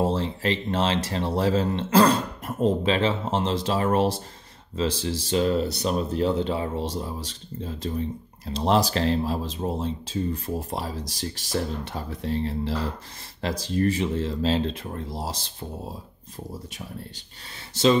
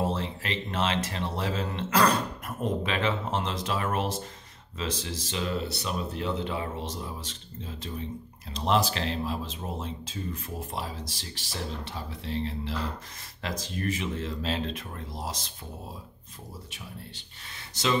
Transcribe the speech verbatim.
rolling eight, nine, ten, eleven or better on those die rolls versus uh, some of the other die rolls that I was uh, doing in the last game. I was rolling two, four, five, and six, seven type of thing, and uh, that's usually a mandatory loss for for the Chinese. So